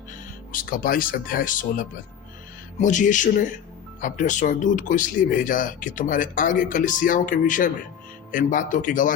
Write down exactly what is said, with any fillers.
उसका बाईस अध्याय सोलह पद। मुझ यीशु ने अपने स्वदूत को इसलिए भेजा कि तुम्हारे आगे कलीसियाओं के विषय में इन बातों की गवाही